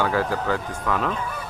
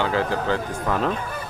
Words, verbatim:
అయితే ప్రయత్నిస్తాను.